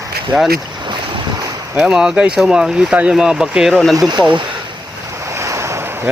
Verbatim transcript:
Yan. Ayan mga guys, so makikita nyo mga bakero, nandun pa oh.